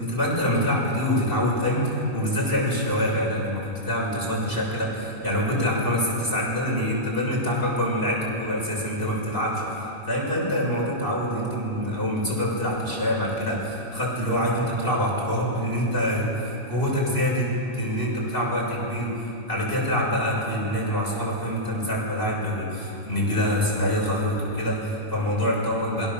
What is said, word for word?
كنت بقى انت لما تلعب فيديو وتتعود فاهم، وبالذات لعب الشوارع ده لما كنت تلعب تصويت شات كده، يعني لو كنت تلعب خمس ست ساعات بدني انت البدن بتاعك اكبر من لعيبه الكوره اساسا، انت ما بتتعبش فاهم. فانت الموضوع اتعود انت من اول من صغرك بتلعب في الشارع، بعد كده خدت اللي هو عارف انت بتلعب على التراب، ان انت قوتك زادت، ان انت بتلعب وقت كبير، بعد كده تلعب بقى في النادي مع اصحابك فاهم. انت من ساعه ما لاعب ان كده ثانويه ظهرت وكده، فالموضوع اتطور بقى.